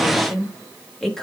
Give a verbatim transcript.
It